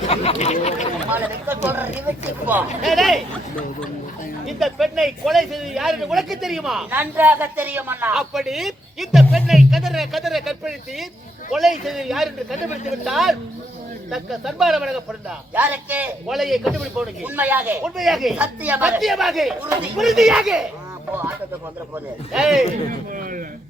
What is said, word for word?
இந்த பெண்ணை கொலை செய்து யாரு உனக்கு தெரியுமா? நன்றாக தெரியும் அண்ணா. அப்படி இந்த பெண்ணை கதற கதற கற்பழித்து கொலை செய்து யார் என்று கண்டுபிடித்து விட்டால் தக்க சன்மானம் வழங்கப்படுதா? யாருக்கு? கொலையை கண்டுபிடிப்பவனுக்கு. உண்மையாக உண்மையாக சத்தியமாக சத்தியமாக உறுதியாக போ ஆட்டத்துக்கு வந்துற போது.